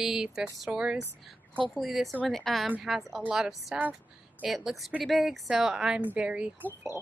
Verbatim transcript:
thrift stores. Hopefully this one um, has a lot of stuff. It looks pretty big, so I'm very hopeful.